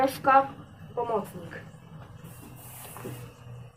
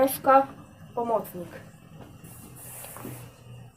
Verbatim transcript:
F K pomocnik.